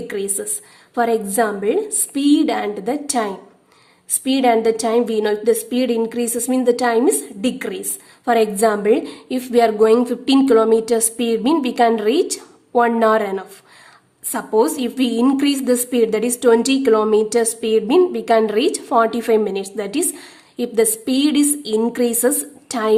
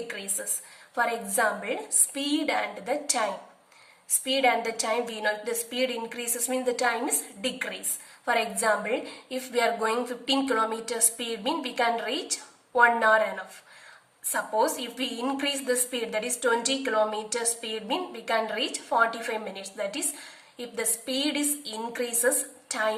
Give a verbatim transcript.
decreases. For example, speed and the time. Speed and the time, we know the speed increases means the time is decrease. For example, if we are going fifteen kilometers speed means we can reach one hour enough. Suppose if we increase the speed, that is twenty kilometers speed means we can reach forty-five minutes. That is, if the speed is increases, time